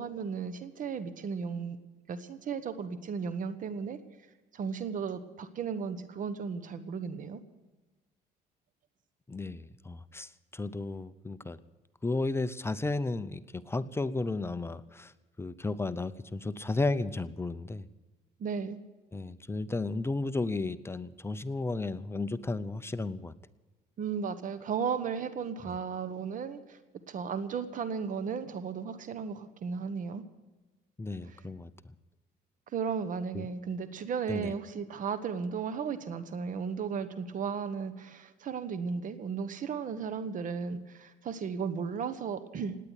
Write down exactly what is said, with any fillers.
하면은 신체에 미치는 영 그러니까 신체적으로 미치는 영향 때문에 정신도 바뀌는 건지 그건 좀 잘 모르겠네요. 네. 어 저도 그러니까 그거에 대해서 자세히는 이렇게 과학적으로는 아마 그 결과가 나왔겠지만 저도 자세하게는 잘 모르는데 네. 예 저는 일단 운동 부족이 일단 정신 건강에는 안 좋다는 건 확실한 것 같아요. 음 맞아요. 경험을 해본 네. 바로는 그쵸. 안 좋다는 거는 적어도 확실한 것 같기는 하네요. 네. 그런 것 같아요. 그럼 그 만약에 근데 주변에 네네. 혹시 다들 운동을 하고 있진 않잖아요. 운동을 좀 좋아하는 사람도 있는데 운동 싫어하는 사람들은 사실 이걸 몰라서